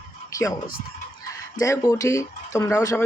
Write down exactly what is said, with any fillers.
কী অবস্থা। যাই হোক উঠি, তোমরাও সবাই